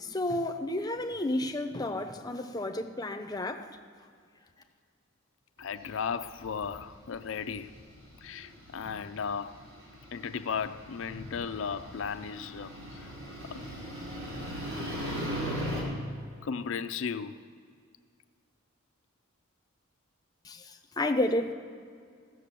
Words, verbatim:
So, do you have any initial thoughts on the project plan draft? I draft were ready, and uh, interdepartmental uh, plan is uh, comprehensive. I get it.